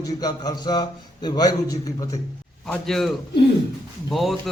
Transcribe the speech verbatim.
ਜੀ ਕਾ ਖਾਲਸਾ ਤੇ ਵਾਹਿਗੁਰੂ ਜੀ ਕੀ ਫਤਿਹ। ਅੱਜ ਬਹੁਤ